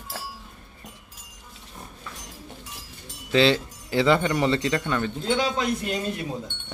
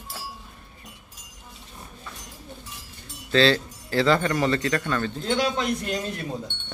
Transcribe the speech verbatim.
ਤੇ ਇਹਦਾ ਫਿਰ ਮੁੱਲ ਕੀ ਰੱਖਣਾ ਵੀਰ ਜੀ? ਇਹਦਾ ਭਾਈ ਸੇਮ ਹੀ ਜੀ ਮੁੱਲ।